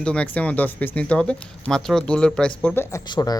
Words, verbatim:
কিন্তু ম্যাক্সিমাম দশ পিস নিতে হবে। মাত্র দুলের প্রাইস পড়বে একশো টাকা।